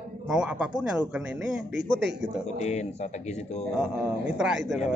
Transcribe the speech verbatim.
mau apapun yang lakukan ini diikuti gitu. Ikutin strategi itu. Uh, uh, mitra itu. Ya,